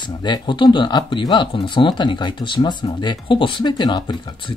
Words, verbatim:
ですので、ほとんどのアプリはこのその他に該当しますので、ほぼ全てのアプリから通知